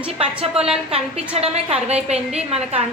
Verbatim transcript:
మంచి పచ్చ పొలాలు కనిపించడమే కరువైపోయింది మనకు.